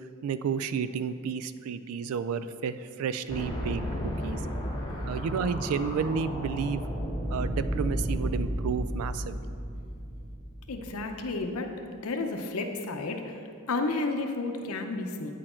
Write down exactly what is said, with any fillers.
negotiating peace treaties over fe- freshly baked cookies. Uh, you know, I genuinely believe uh, diplomacy would improve massively. Exactly, but there is a flip side. Unhealthy food can be sneaky.